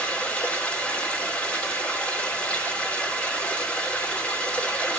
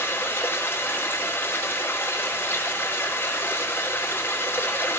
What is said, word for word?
(no speech)